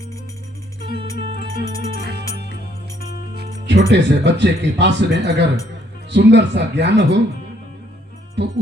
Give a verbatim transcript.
छोटे से बच्चे के पास में अगर सुंदर सा ज्ञान हो तो